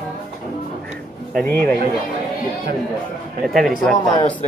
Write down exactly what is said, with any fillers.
غنيمة غنيمة. الثامن اللي سمعتها.